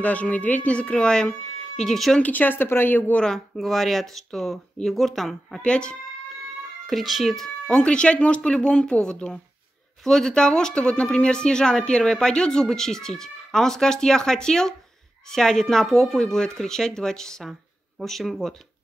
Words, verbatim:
Даже мы и дверь не закрываем. И девчонки часто про Егора говорят, что Егор там опять кричит. Он кричать может по любому поводу. Вплоть до того, что вот, например, Снежана первая пойдет зубы чистить, а он скажет: я хотел, сядет на попу и будет кричать два часа. В общем, вот.